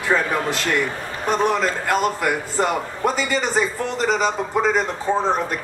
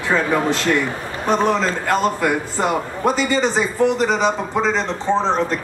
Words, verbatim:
treadmill machine, let alone an elephant. So what they did is they folded it up and put it in the corner of the